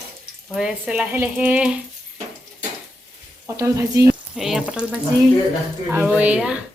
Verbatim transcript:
হৈ আছে লাহে লাহে পটল ভাজি, এয়া পটল ভাজি আৰু এয়া